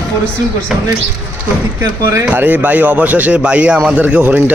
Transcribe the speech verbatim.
পরিশ্রম করছে অনেক প্রতীক্ষার পরে। আরে ভাই অবশেষে ভাই আমাদেরকে হরিণটা